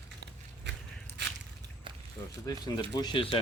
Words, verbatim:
So, so this in the bushes.